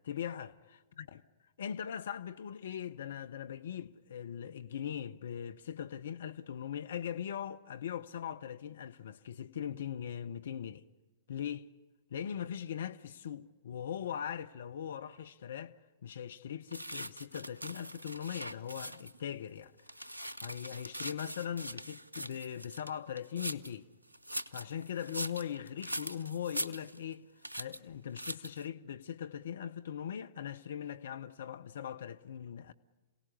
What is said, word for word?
تبيعها. طيب انت بقى ساعات بتقول ايه، ده انا ده انا بجيب ال- الجنيه ب ستة وتلاتين ألف وتمنمية، اجي ابيعه ابيعه ب سبعة وتلاتين ألف بس، كسبت لي ميتين ميتين جنيه. ليه؟ لان مفيش جنيهات في السوق، وهو عارف لو هو راح اشتراه مش هيشتريه ب ستة وتلاتين ألف وتمنمية، ده هو التاجر يعني هي هيشتريه مثلا ب سبعة وتلاتين ميتين. فعشان كده بيقوم هو يغريك ويقوم هو يقول لك ايه، ه- انت مش لسه شاريه ب ستة وتلاتين ألف وتمنمية، انا هشتريه منك يا عم ب سبعة وتلاتين ألف.